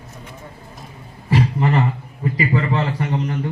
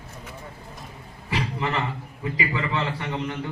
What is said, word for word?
మన వృత్తి పరిపాలక సంఘం నందు